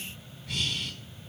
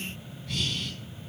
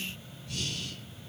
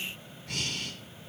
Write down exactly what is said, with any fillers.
(no speech)